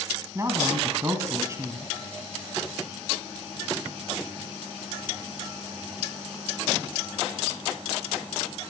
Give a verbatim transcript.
Now that I'm so fourteen.